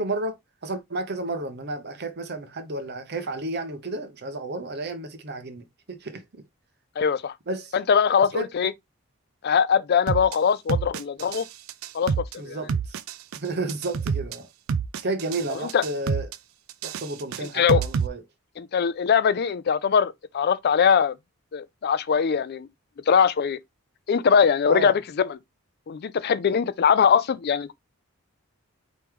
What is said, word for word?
مره حصلت معايا كذا مره ان انا ابقى خايف مثلا من حد ولا خايف عليه يعني وكده مش عايز اعوره الاقيه ماسكني عاجنني. ايوه صح. بس فانت بقى خلاص بس قلت ايه أه- ابدا انا بقى خلاص واضرب اللي اضربه خلاص واكسب يعني. بالظبط بالظبط كده. كانت جميله. طب رحت انت رحت بطولتين انت حتى لو وانا صغير. انت اللعبه دي انت يعتبر اتعرفت عليها ب- بعشوائيه يعني بطريقه عشوائيه. انت بقى يعني لو رجع اه بيك الزمن كنت انت تحب ان انت تلعبها قصد يعني